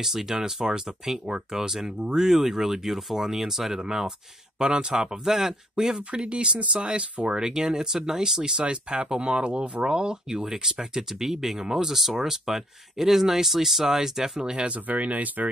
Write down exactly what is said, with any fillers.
nicely done as far as the paintwork goes, and really, really beautiful on the inside of the mouth. But on top of that, we have a pretty decent size for it. Again, it's a nicely sized Papo model overall. You would expect it to be, being a Mosasaurus, but it is nicely sized, definitely has a very nice, very